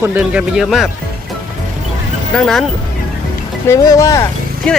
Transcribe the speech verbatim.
คนเดินกันไปเยอะมากดังนั้นในเมื่อว่าที่ไหน